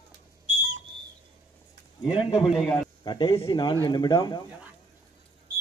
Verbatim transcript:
இரண்டு புள்ளிகள். கடைசி நான்கு நிமிடம்.